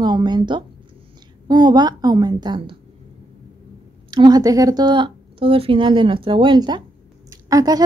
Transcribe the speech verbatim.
aumento, como va aumentando. Vamos a tejer todo, todo el final de nuestra vuelta. Acá ya